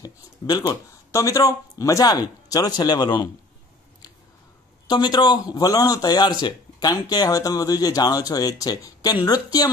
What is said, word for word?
બિલકુલ. તો મિત્રો મજા આવી. ચલો છેલ્લે વલોણું. તો મિત્રો વલોણું તૈયાર છે, કારણ કે હવે તમે બધું જે જાણો છો એ જ છે કે નૃત્ય